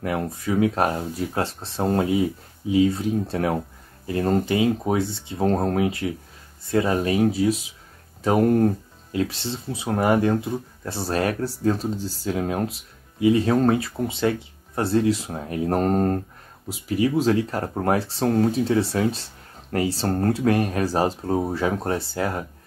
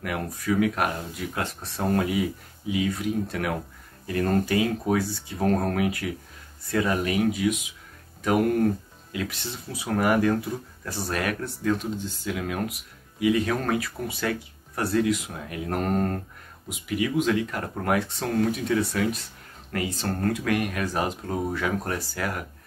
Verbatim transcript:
né? Um filme, cara, de classificação ali livre, entendeu? Ele não tem coisas que vão realmente ser além disso. Então, ele precisa funcionar dentro dessas regras, dentro desses elementos, e ele realmente consegue fazer isso, né? Ele não... Os perigos ali, cara, por mais que são muito interessantes, né, e são muito bem realizados pelo Jaime Collet Serra,